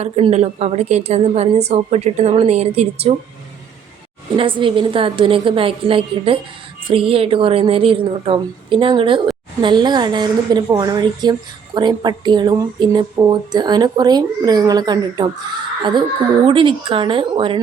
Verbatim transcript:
ഉണ്ടല്ലോ. അപ്പോൾ അവിടെ കയറ്റാമെന്ന് പറഞ്ഞ് സോപ്പ് ഇട്ടിട്ട് നമ്മൾ നേരെ തിരിച്ചു. പിന്നെ ഹസ്ബീബിന് താത്തൂനെയൊക്കെ ബാക്കിലാക്കിയിട്ട് ഫ്രീ ആയിട്ട് കുറേ നേരം ഇരുന്നു കേട്ടോ. പിന്നെ അങ്ങോട്ട് നല്ല കാടായിരുന്നു. പിന്നെ പോണ വഴിക്ക് കുറേ പട്ടികളും പിന്നെ പോത്ത് അങ്ങനെ കുറേ മൃഗങ്ങളെ കണ്ടിട്ടോ. അത് കൂടി നിൽക്കാണ് ഒരെണ്ണം